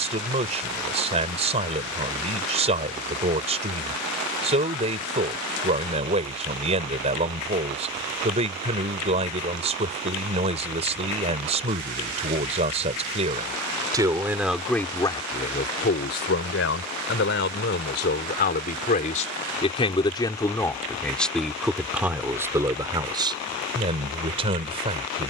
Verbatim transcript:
stood motionless and silent on each side of the broad stream. So they thought, throwing their weight on the end of their long poles, the big canoe glided on swiftly, noiselessly, and smoothly towards Arset's clearing, till in a great rattling of poles thrown down, and the loud murmurs of Alaby praise, it came with a gentle knock against the crooked piles below the house, and returned fat in